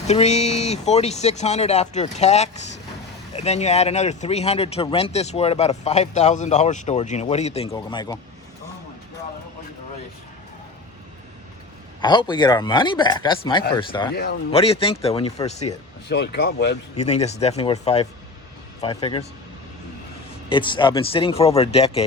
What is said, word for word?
three forty-six hundred after tax. And then you add another three hundred to rent this. We're at about a five thousand dollar storage unit. What do you think, Olga Michael? Oh my God, I hope I get a raise. I hope we get our money back. That's my first thought. Yeah, what do you think though when you first see it? I saw the cobwebs. You think this is definitely worth five, five figures? It's uh, been sitting for over a decade.